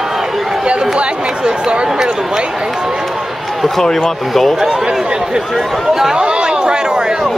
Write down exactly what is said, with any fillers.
Yeah, the black makes it look slower compared to the white. What color do you want them? Gold? No, I want them like bright orange.